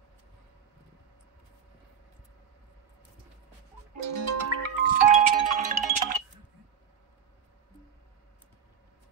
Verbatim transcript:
(no speech)